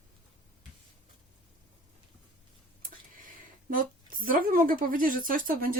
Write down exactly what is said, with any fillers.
No, zdrowie mogę powiedzieć, że coś, co będzie